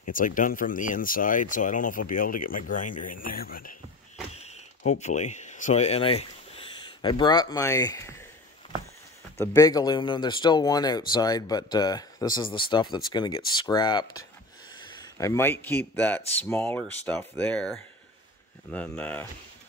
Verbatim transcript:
It's like done from the inside, so I don't know if I'll be able to get my grinder in there, but hopefully. So, I, and I, I brought my, the big aluminum. There's still one outside, but uh, this is the stuff that's going to get scrapped. I might keep that smaller stuff there, and then uh,